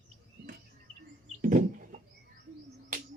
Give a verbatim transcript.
(no speech)